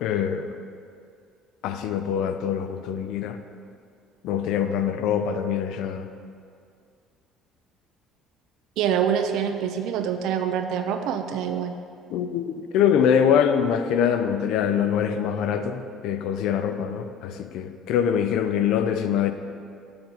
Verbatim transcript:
Eh, Así me puedo dar todos los gustos que quiera. Me gustaría comprarme ropa también allá. ¿Y en alguna ciudad en específico te gustaría comprarte ropa o te da igual? Creo que me da igual, más que nada me gustaría en los lugares más baratos eh, consiga la ropa, ¿no? Así que creo que me dijeron que en Londres y en Madrid